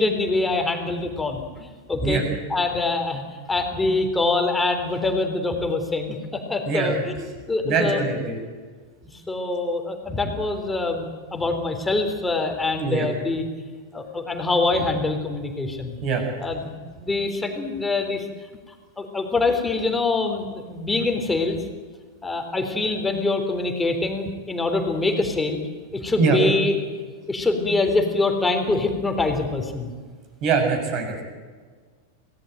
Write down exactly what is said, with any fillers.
the way I handled the call. Okay, yeah. and uh, at the call and whatever the doctor was saying. so, yeah, that's so, right. So uh, that was uh, about myself uh, and yeah. uh, the uh, and how I handle communication. Yeah. Uh, the second, uh, this, uh, uh, what I feel, you know, being in sales, uh, I feel when you're communicating in order to make a sale, it should yeah. be it should be as if you're trying to hypnotize a person. Yeah, that's right.